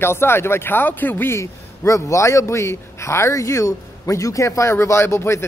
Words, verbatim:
outside. They're like, how can we reliably hire you when you can't find a reliable place to